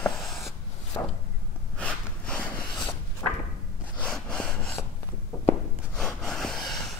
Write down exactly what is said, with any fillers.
(no speech)